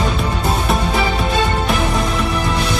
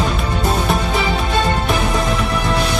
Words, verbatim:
(no speech)